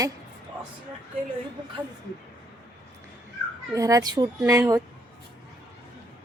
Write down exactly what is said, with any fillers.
घरात शूट नाही होत.